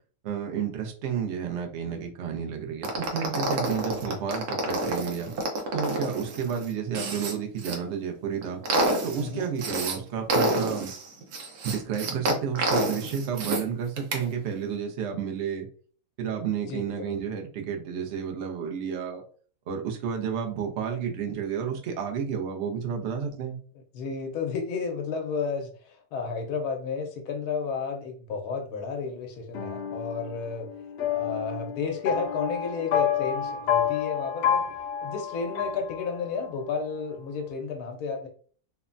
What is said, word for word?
अ, interesting जो है ना कहीं न कहीं कहानी लग रही है। तो फिर जैसे आपने जब नेपाल तक का ट्रेन लिया, तो क्या उसके बाद भी जैसे आप दोनों को देखिए जाना तो जयपुर ही था, तो उसके आगे क्या हुआ? उसका आप थोड़ा-सा डिस्क्राइब कर सकते हैं? उसका दृश्य का आप वर्णन कर सकते हैं कि पहले तो जैसे आप मिले, फिर आपने कहीं जी। न कहीं जो है टिकट जैसे मतलब लिया और उसके बाद जब आप भोपाल की ट्रेन चढ़ गए और उसके आगे क्या हुआ? वो भी थोड़ा बता सकते हैं? जी, तो देखिए मतलब अ, अ, हैदराबाद में सिकंदराबाद एक बहुत बड़ा रेलवे स्टेशन है और अ, देश के हर कोने के लिए एक ट्रेन श होती है वहाँ पर। पर जिस ट्रेन में का टिकट हमने लिया ना भोपाल, मुझे ट्रेन का नाम तो याद नहीं।